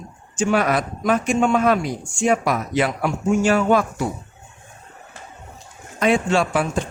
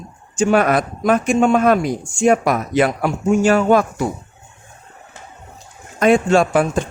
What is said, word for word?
jemaat makin memahami siapa yang empunya waktu. Ayat delapan